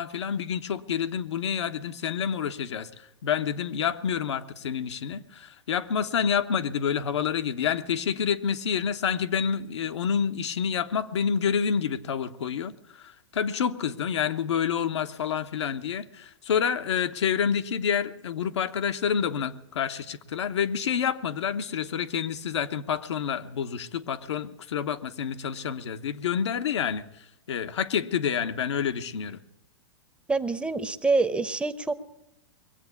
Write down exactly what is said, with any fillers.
filan. Bir gün çok gerildim. Bu ne ya dedim, seninle mi uğraşacağız? Ben dedim yapmıyorum artık senin işini. Yapmazsan yapma dedi, böyle havalara girdi. Yani teşekkür etmesi yerine sanki benim e, onun işini yapmak benim görevim gibi tavır koyuyor. Tabii çok kızdım, yani bu böyle olmaz falan filan diye. Sonra e, çevremdeki diğer e, grup arkadaşlarım da buna karşı çıktılar ve bir şey yapmadılar. Bir süre sonra kendisi zaten patronla bozuştu. Patron kusura bakma seninle çalışamayacağız deyip gönderdi yani. E, hak etti de yani, ben öyle düşünüyorum. Ya bizim işte şey çok